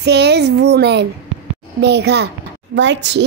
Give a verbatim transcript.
saleswoman. देखा, but she